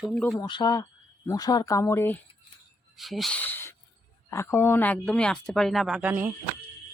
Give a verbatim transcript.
প্রচণ্ড মশা, মশার কামড়ে শেষ। এখন একদমই আসতে পারি না বাগানে।